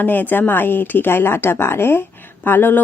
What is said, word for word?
နဲ့ကျန်းမာရေးထိခိုက်လာတတ်ပါတယ်။ဘာလို့